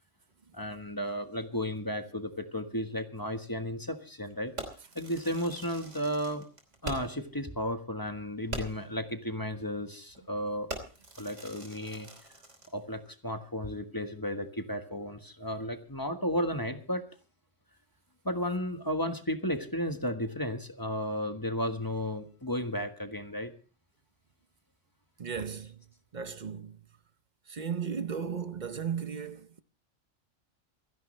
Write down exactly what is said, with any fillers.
and uh, like going back to the petrol feels like noisy and insufficient, right? Like this emotional uh, uh, shift is powerful, and it remi- like it reminds us uh, like uh, me of like smartphones replaced by the keypad phones, uh, like not over the night, but but one uh, once people experience the difference, uh, there was no going back again, right? Yes, that's true. C N G though doesn't create